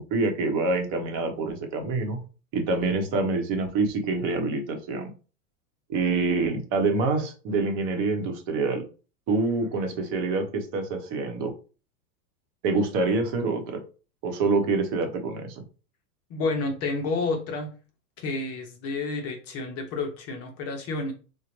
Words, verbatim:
ya que va encaminada por ese camino, y también está medicina física y rehabilitación. Y además de la ingeniería industrial, tú con la especialidad que estás haciendo, ¿te gustaría hacer otra o solo quieres quedarte con eso? Bueno, tengo otra que es de dirección de producción y operación